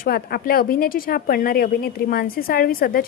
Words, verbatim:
आपल्या अभिनयाची छाप पडणारी अभिनेत्री मानसी साळवी सध्या